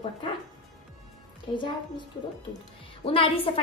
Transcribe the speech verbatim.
Por cá. Que aí já misturou tudo. O nariz você faz